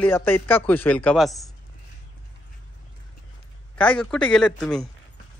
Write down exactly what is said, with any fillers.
आता इतका खुश होईल का बस. काय ग कुठे गेलेत तुम्ही?